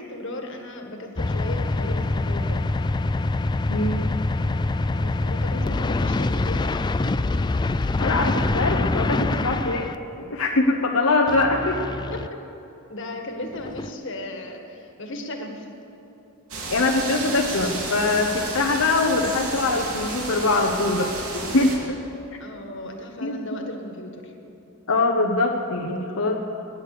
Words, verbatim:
باستمرار أنا باكسل شوية في حوار الموضوع ده. إمم. أنت مثلًا ما بتشتغلش في البيت؟ أنا عارفة اشتغلت بس ما باشتغلش ليه فخلاص بقى. ده كان لسه ما فيش ما فيش شغف. يعني أنا كنت لسه ساكنة فسِبتها بقى ودخلت بقى على الكمبيوتر بقى على طول بقى. آه، وقتها فعلًا ده وقت الكمبيوتر. آه بالضبط، يعني خلاص